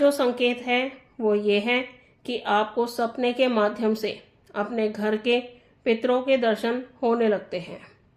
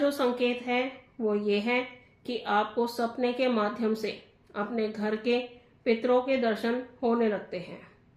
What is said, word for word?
जो संकेत है वो ये है कि आपको सपने के माध्यम से अपने घर के पितरों के दर्शन होने लगते हैं।